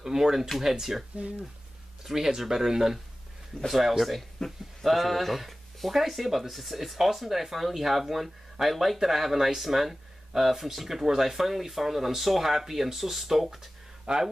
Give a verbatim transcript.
more than two heads here. Yeah. Three heads are better than none. That's what I always yep. say. Uh, what can I say about this? It's, it's awesome that I finally have one. I like that I have an Iceman uh, from Secret Wars. I finally found it. I'm so happy. I'm so stoked. I